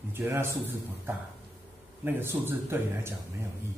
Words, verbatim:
你觉得那数字不大，那个数字对你来讲没有意义。